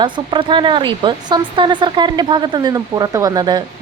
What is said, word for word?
സുപ്രധാന അറിയിപ്പ് സംസ്ഥാന സർക്കാരിന്റെ ഭാഗത്തു നിന്നും പുറത്തു വന്നത്.